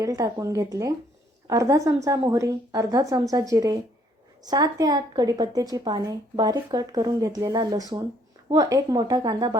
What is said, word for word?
तेल टाकून घेतले, अर्धा चमचा मोहरी, अर्धा चमचा जिरे, सात ते आठ कढीपत्त्याची पाने, बारीक कट करून घेतलेला लसूण व एक मोठा कांदा